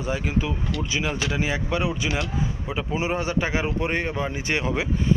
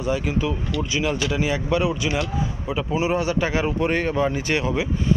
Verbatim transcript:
যায়, কিন্তু অরিজিনাল যেটা নিয়ে একবারে অরিজিনাল ওটা পনেরো হাজার টাকার উপরে বা নিচে হবে।